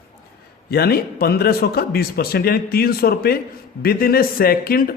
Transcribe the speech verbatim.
यानी पंद्रह सौ का बीस परसेंट यानी तीन सौ रुपये विद इन ए सेकेंड